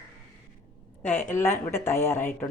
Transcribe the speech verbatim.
എല്ലാം ഇവിടെ തയ്യാറായിട്ടുണ്ട്.